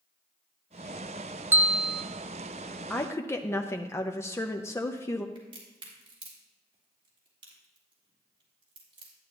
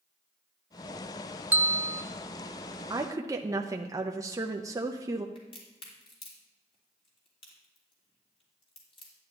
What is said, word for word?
I could get nothing out of a servant so futile.